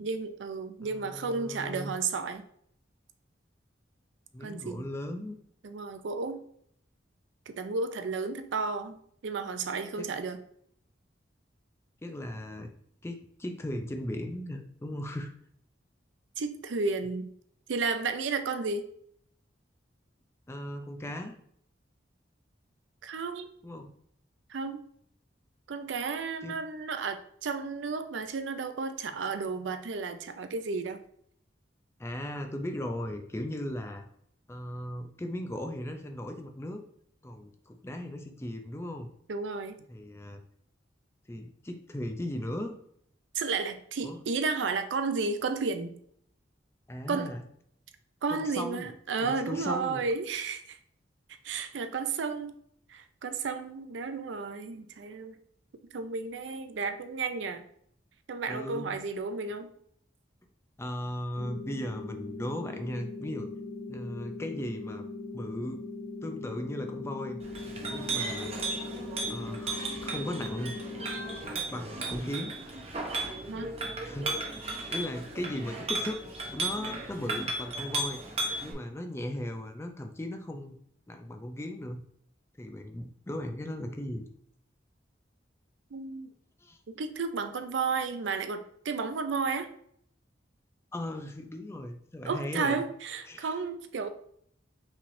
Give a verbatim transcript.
nhưng ừ, nhưng mà không trả được hòn sỏi. Con Miếng gỗ gì? lớn. Đúng rồi, gỗ. Cái tấm gỗ thật lớn thật to, nhưng mà hòn sỏi thì không chắc trả được. chắc là cái chiếc thuyền trên biển hả? Đúng không? Chiếc thuyền thì là bạn nghĩ là con gì? Ờ, con cá. Không, Đúng không? không, con cá nó Chiếc nó ở trong nước mà, chứ nó đâu có chở đồ vật hay là chở cái gì đâu. À, tôi biết rồi, kiểu như là ờ, cái miếng gỗ thì nó sẽ nổi trên mặt nước, còn cục đá thì nó sẽ chìm đúng không? Đúng rồi. Thì à, thì chiếc thuyền chứ gì nữa. Sự lại là Ủa? thì ý đang hỏi là con gì, con thuyền. con À, con con gì sông, mà con ờ con đúng sông. rồi. Hay là con sông. Con sông đó, đúng rồi. Trời ơi, cũng thông minh đấy, đáp cũng nhanh nhỉ. Các bạn có câu hỏi Ừ. gì đố mình không? Ờ, bây giờ mình đố bạn nha, ví dụ ờ, cái gì mà bự tương tự như là con voi nhưng mà ờ, không có nặng bằng con kiến. Hả? Ý là cái gì mà cái kích thước nó nó bự bằng con voi nhưng mà nó nhẹ hều à, nó thậm chí nó không nặng bằng con kiến nữa, thì bạn đố bạn cái đó là cái gì? Kích thước bằng con voi mà lại còn cái bóng con voi á? Ờ, đúng rồi, sao bạn Ốc hay trời ơi, vậy? không kiểu